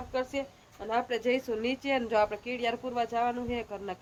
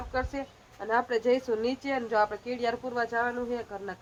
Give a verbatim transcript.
કરશે અને આપણે જઈશું નીચે અને જો આપણે કેડિયાર પૂરવા જવાનું છે ઘરના